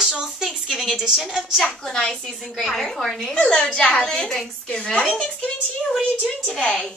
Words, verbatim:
special Thanksgiving edition of Jacqueline I. Susan Graver. Hi, Courtney. Hello, Jacqueline. Happy Thanksgiving. Happy Thanksgiving to you. What are you doing today?